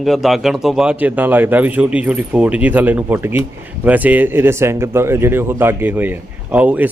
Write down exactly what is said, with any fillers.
ਦਾਗਣ ਤੋਂ ਬਾਅਦ 'ਚ ਇੱਦਾਂ ਲੱਗਦਾ ਵੀ ਛੋਟੀ ਛੋਟੀ ਫੋਟ ਜੀ ਥੱਲੇ ਨੂੰ ਫੁੱਟ ਗਈ। ਵੈਸੇ ਇਹਦੇ ਸਿੰਗ ਜਿਹੜੇ ਉਹ ਦਾਗੇ ਹੋਏ ਆ। ਆਓ ਇਸ